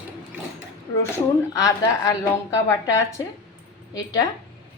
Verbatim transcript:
রসুন, আদা আর লঙ্কা বাটা আছে, এটা